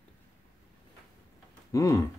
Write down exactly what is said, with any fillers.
Mmm.